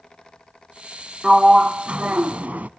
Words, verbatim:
Your station.